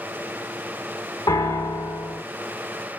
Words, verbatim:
(no speech)